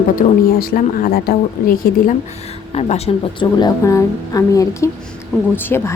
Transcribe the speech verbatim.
পত্র নিয়ে আসলাম, আদাটাও রেখে দিলাম, আর বাসনপত্রগুলো এখন আর আমি আর কি গুছিয়ে